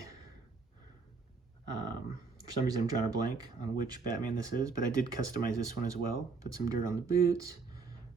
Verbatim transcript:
Um, for some reason I'm drawing a blank on which Batman this is, but I did customize this one as well. Put some dirt on the boots,